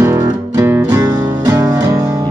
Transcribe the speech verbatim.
(no speech)